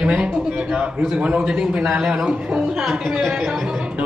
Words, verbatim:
ใช่ไหมรู้สึกว่าน้องจะนิ่งไปนานแล้วน้อง